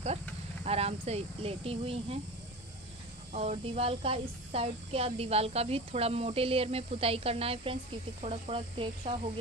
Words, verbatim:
कर आराम से लेटी हुई हैं। और दीवार का इस साइड का दीवार का भी थोड़ा मोटे लेयर में पुताई करना है फ्रेंड्स, क्योंकि थोड़ा थोड़ा क्रैक सा हो गया।